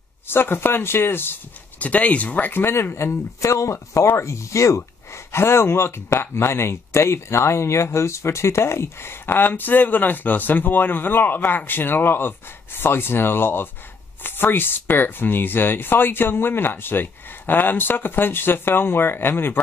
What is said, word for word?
Sucker Punches, today's recommended and film for you. Hello and welcome back. My name's Dave and I am your host for today. Um, today we've got a nice little simple one with a lot of action, a lot of fighting and a lot of free spirit from these uh, five young women actually. Um, Sucker Punch is a film where Emily Brown